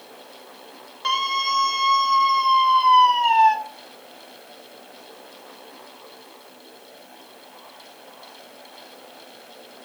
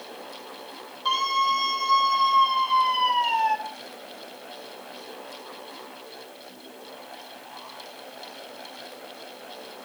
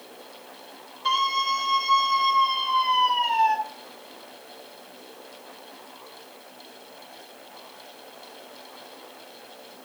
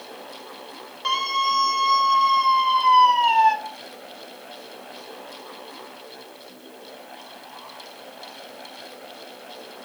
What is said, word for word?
(no speech)